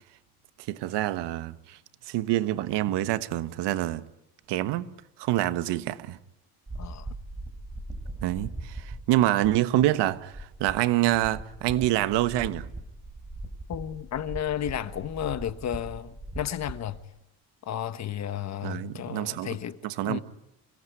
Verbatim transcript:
Thì thật ra là sinh viên như bọn em mới ra trường thật ra là kém lắm, không làm được gì cả. Ờ. Đấy. Nhưng mà như không biết là là anh à, anh đi làm lâu chưa anh nhỉ? Không, anh ờ, đi làm cũng ờ, được uh, năm sáu năm rồi. Ờ, thì ờ, Đấy, cho năm sáu thì cái- năm sáu ừ, năm.